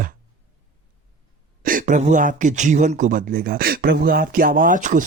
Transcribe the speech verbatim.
प्रभु आपके जीवन को बदलेगा, प्रभु आपकी आवाज को